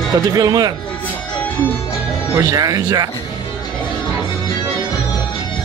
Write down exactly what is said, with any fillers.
Tá te filmando? Ô, Janja!